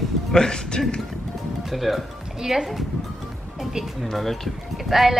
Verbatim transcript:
真的呀？You rasa? Cantik? Hmm, I like it. If I